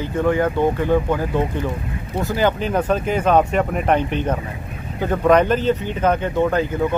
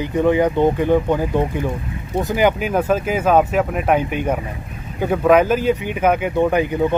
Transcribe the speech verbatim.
Kilo या दो kilo पौने दो किलो उसने अपनी नस्ल के हिसाब से अपने टाइम पे ही करना है। तो जो ब्रायलर ये फीड खा के दो ढाई किलो का